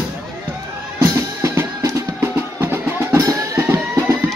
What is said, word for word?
(no speech)